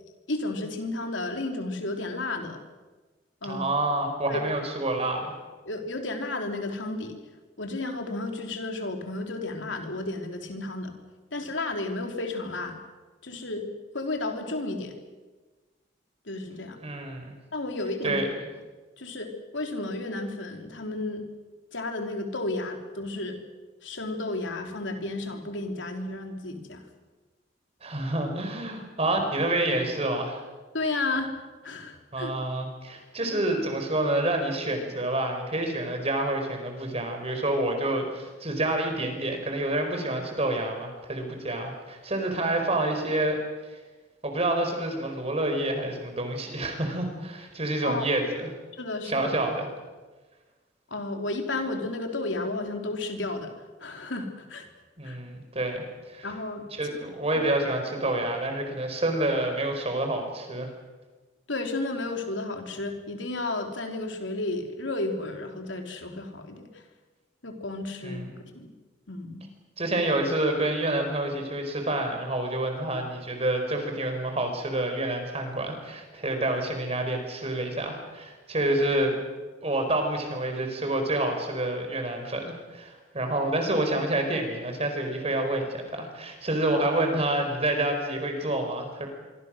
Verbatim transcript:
一种是清汤的，另一种是有点辣的。嗯，啊，我还没有吃过辣的。有有点辣的那个汤底。我之前和朋友去吃的时候，我朋友就点辣的，我点那个清汤的，但是辣的也没有非常辣，就是会味道会重一点，就是这样。嗯，但我有一点不，对。就是为什么越南粉他们加的那个豆芽都是生豆芽放在边上，不给你加进去，让你自己加？啊，你那边也是吗？对呀，啊，就是怎么说呢，让你选择吧，你可以选择加或者选择不加。比如说，我就只加了一点点，可能有的人不喜欢吃豆芽嘛，他就不加，甚至他还放了一些，我不知道那是不是什么罗勒叶还是什么东西，就是一种叶子，是的，是的。小小的。哦，我一般我就那个豆芽，我好像都吃掉的。嗯，对，然后确实我也比较喜欢吃豆芽，但是可能生的没有熟的好吃。对，生的没有熟的好吃，一定要在那个水里热一会儿，然后再吃会好一点。要光吃不嗯。行。嗯，之前有一次跟越南朋友一起出去吃饭，然后我就问他，你觉得这附近有什么好吃的越南餐馆？他就带我去那家店吃了一下，确实是我到目前为止吃过最好吃的越南粉。然后，但是我想不起来店名了，下次有机会要问一下他。甚至我还问他，你在家自己会做吗？他